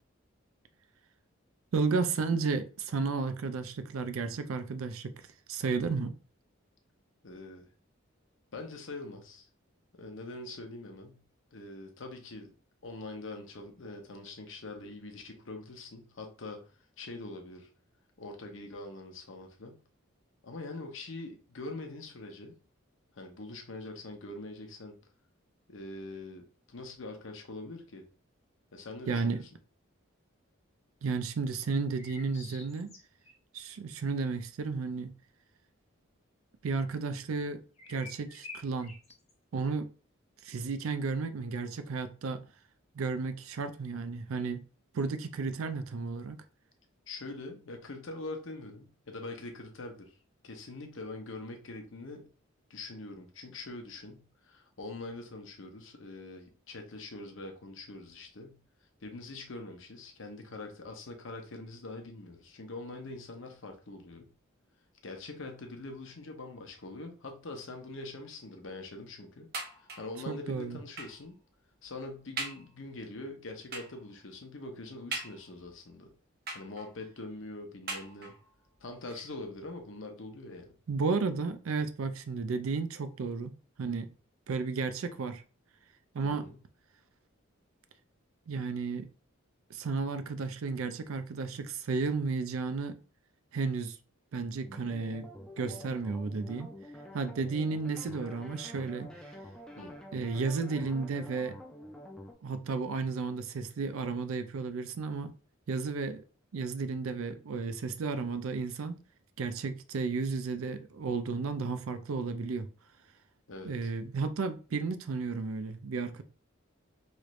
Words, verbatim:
Ilgaz, sence sanal arkadaşlıklar gerçek arkadaşlık sayılır mı? Ee, Bence sayılmaz. Ee, nedenini söyleyeyim hemen. Ee, tabii ki online'dan çal- e, tanıştığın kişilerle iyi bir ilişki kurabilirsin. Hatta şey de olabilir, ortak ilgi alanlarınız falan filan. Ama yani o kişiyi görmediğin sürece, hani buluşmayacaksan, görmeyeceksen ee, bu nasıl bir arkadaşlık olabilir ki? Ya sen ne Yani düşünüyorsun? yani şimdi senin dediğinin üzerine ş- şunu demek isterim, hani bir arkadaşlığı gerçek kılan onu fiziken görmek mi, gerçek hayatta görmek şart mı yani? Hani buradaki kriter ne tam olarak? Şöyle, ya kriter olarak demiyorum. Ya da belki de kriterdir. Kesinlikle ben görmek gerektiğini düşünüyorum. Çünkü şöyle düşün. Online'da tanışıyoruz, e, chatleşiyoruz veya konuşuyoruz işte. Birbirimizi hiç görmemişiz. Kendi karakter, aslında karakterimizi dahi bilmiyoruz. Çünkü online'da insanlar farklı oluyor. Gerçek hayatta biriyle buluşunca bambaşka oluyor. Hatta sen bunu yaşamışsındır. Ben yaşadım çünkü. Hani Çok online'da biriyle doğru. tanışıyorsun. Sonra bir gün gün geliyor. Gerçek hayatta buluşuyorsun. Bir bakıyorsun uyuşmuyorsunuz aslında. Hani muhabbet dönmüyor bilmem ne. Tam tersi de olabilir ama bunlar da oluyor yani. Bu arada evet, bak şimdi dediğin çok doğru. Hani böyle bir gerçek var. Hı Ama hı. yani sanal arkadaşlığın gerçek arkadaşlık sayılmayacağını henüz bence kanı göstermiyor bu dediğin. Ha, dediğinin nesi doğru ama şöyle, Hı. e, yazı dilinde ve hatta bu aynı zamanda sesli aramada yapıyor olabilirsin ama yazı ve yazı dilinde ve e, sesli aramada insan gerçekte yüz yüze de olduğundan daha farklı olabiliyor. Evet. E, hatta birini tanıyorum öyle. Bir arkadaş.